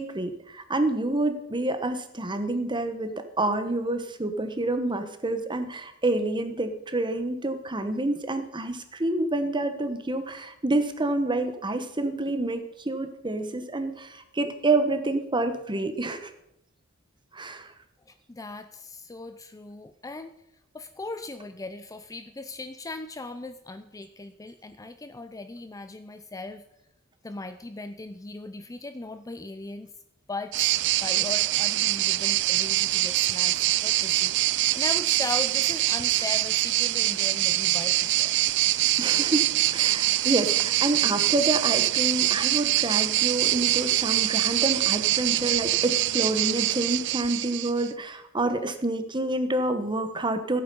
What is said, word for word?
treat, and you would be uh, standing there with all your superhero muscles and alien tech trying to convince an ice cream vendor to give discount while I simply make cute faces and get everything for free. That's so true. And of course, you will get it for free because Shin Chan charm is unbreakable, and I can already imagine myself, the mighty Benton hero, defeated not by aliens but by your unbelievable ability to get snacks effortlessly. And I would shout, "This is unfair," while secretly enjoying every bite for sure. Yes, and after the ice cream, I would drag you into some random adventure like exploring a giant fantasy world or sneaking into a workout to